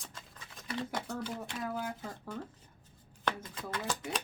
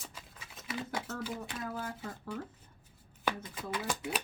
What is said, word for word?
This is the Herbal Ally for Earth. There's a collective.